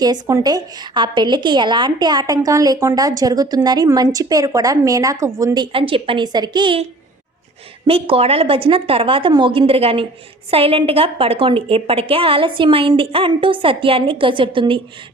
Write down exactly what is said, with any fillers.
చేసుకుంటే ఆ పెళ్ళికి ఎలాంటి ఆటంకం లేకుండా జరుగుతుందని మంచి పేరు కూడా మీనాకు ఉంది అని చెప్పనేసరికి మీ కోడల భజన తర్వాత మోగిందిరు కానీ సైలెంట్గా పడుకోండి, ఎప్పటికే ఆలస్యమైంది అంటూ సత్యాన్ని కసురుతుంది.